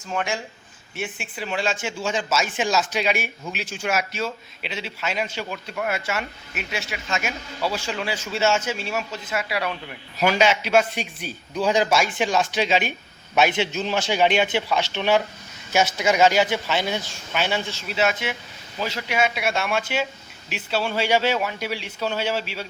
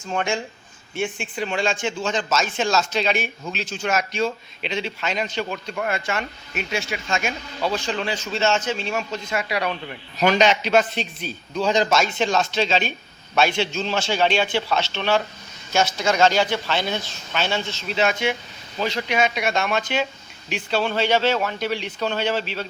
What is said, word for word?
Model BS six এর model আছে, দু হাজার বাইশের লাস্টের গাড়ি, হুগলি চুচড়া আরটিও। এটা যদি ফাইন্যান্সও করতে চান, ইন্টারেস্টেড থাকেন, অবশ্যই লোনের সুবিধা আছে, মিনিমাম পঁচিশ হাজার টাকা down payment. Honda Activa six জি দু হাজার বাইশের লাস্টের গাড়ি, বাইশের জুন মাসের গাড়ি আছে, ফার্স্ট ওনার, ক্যাশ টাকার গাড়ি আছে, ফাইন্যান্স ফাইন্যান্সের সুবিধা আছে, পঁয়ষট্টি হাজার টাকা দাম আছে, ডিসকাউন্ট হয়ে যাবে, ওয়ান টেবিল ডিসকাউন্ট হয়ে যাবে, বিবেক